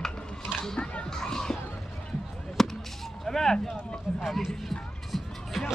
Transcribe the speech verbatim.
Evet.